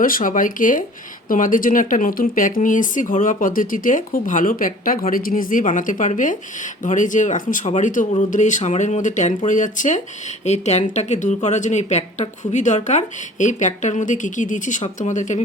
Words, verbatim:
সবাইকে তোমাদের জন্য একটা নতুন প্যাক নিয়ে এসেছি ঘরোয়া পদ্ধতিতে। খুব ভালো প্যাকটা, ঘরের জিনিস দিয়ে বানাতে পারবে। ঘরে যে এখন সবারই তো রোদ্রে এই সামারের মধ্যে ট্যান পড়ে যাচ্ছে, এই ট্যানটাকে দূর করার জন্য এই প্যাকটা খুবই দরকার। এই প্যাকটার মধ্যে কী কী দিয়েছি সব তোমাদেরকে আমি